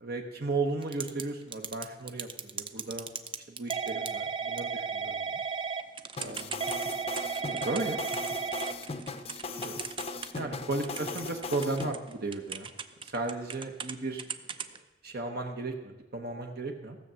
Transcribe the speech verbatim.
Ve kim olduğunu da gösteriyorsun. Bak ben şunları yaptım diye. Burada işte bu işlerim var. Bunları düşünüyorum. Böyle. Yani kualifikasyon biraz problemli artık bu devirde ya. Sadece iyi bir şey alman gerekmiyor. Diploma alman gerekmiyor.